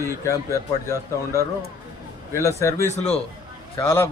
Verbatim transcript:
ఈ క్యాంప్ ఏర్పాటు చేస్తూ ఉన్నారు. వీళ్ళ సర్వీసులు చాలా